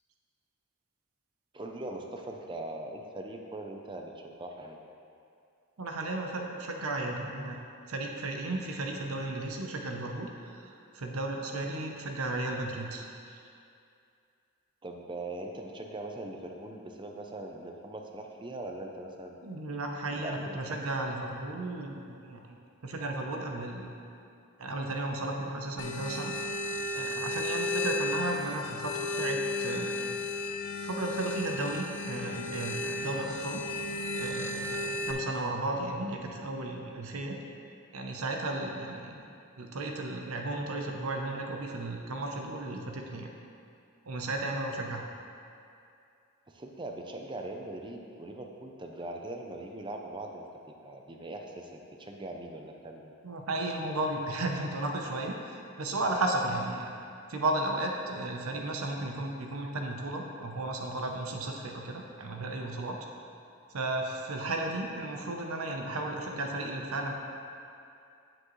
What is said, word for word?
قول لي يا مصطفى، انت ايه الفريق الكورة اللي انت بتشجعه حاليا؟ أنا حاليا بف- بشجع يعني فريق فريقين في فريق في الدوري الإنجليزي بشجع ليفربول. في الدوري الإسباني بشجع ريال مدريد. طب آه، انت بتشجع مثلا ليفربول بسبب مثلا ان محمد صلاح فيها، ولا انت مثلا لا، حقيقي أنا كنت الاهلي؟ بشجع ليفربول. يعني بشجع ليفربول قبل ال... يعني قبل تقريبا ما صلاح يروح أساسا بكذا سنة. آه، عشان يعني الفكرة كلها إن أنا في الفترة بتاعت آه، الفترة اللي خدوا فيها الدوري، آه، دوري الأبطال، آه، كام سنة ورا بعض، يعني اللي هي كانت في أول الألفية. يعني ساعتها ال- يعني طريقة ال- لعبهم، طريقة الدفاع اللي هم لعبوا بيه في الكام ماتش دول فاتتني يعني. ومن ساعتها يعني انا بشجعها. بس انت بتشجع ريال مدريد وليفربول، طب ده على كده لما بييجوا يلعبوا بعض انت بيبقى بيبقى ايه احساسك؟ بتشجع مين ولا بتعمل ايه؟ حقيقي الموضوع بيبقى يعني متناقض شويه، بس هو على حسب يعني. في بعض الاوقات الفريق مثلا ممكن يكون بيكون محتاج بطوله، او هو مثلا طالع بموسم صفري او كده، يعني من غير اي بطولات. ففي الحاله دي المفروض ان انا يعني بحاول اشجع الفريق اللي فعلا